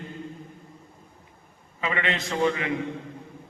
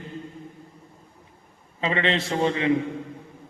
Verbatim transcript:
അവരുടെ സഹോദരൻ